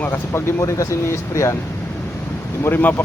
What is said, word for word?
Kasi pag di mo rin kasi ni-sprayan, di mo rin mapak